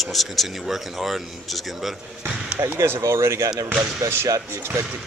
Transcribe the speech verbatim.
Just wants to continue working hard and just getting better. Uh, you guys have already gotten everybody's best shot. Do you expect to